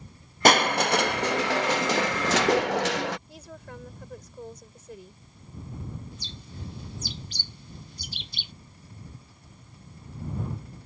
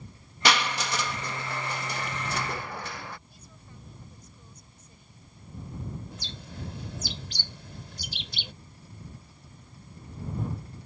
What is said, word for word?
These were from the public schools of the city.